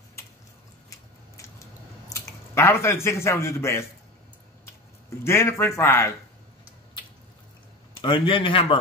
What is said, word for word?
But I would say the chicken sandwich is the best. Then the French fries. And then the hamburger.